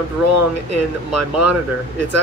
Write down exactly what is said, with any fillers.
wrong in my monitor. It's